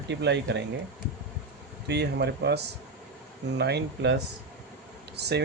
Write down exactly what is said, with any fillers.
multiply करेंगे तो ये हमारे पास नाइन प्लस सेवन